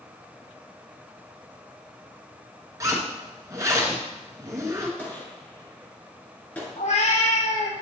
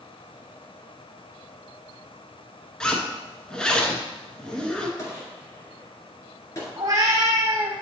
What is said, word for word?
(no speech)